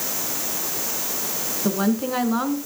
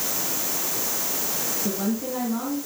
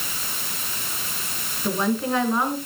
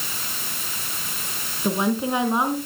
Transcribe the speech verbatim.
The one thing I long